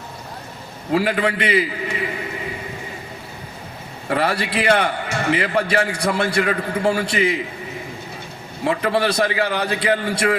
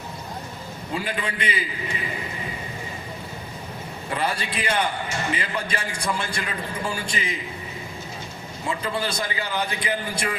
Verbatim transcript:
ఉన్నటువంటి రాజకీయ నేపథ్యానికి సంబంధించినటువంటి కుటుంబం నుంచి మొట్టమొదటిసారిగా రాజకీయాల నుంచి